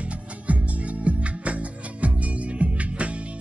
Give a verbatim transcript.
(no speech)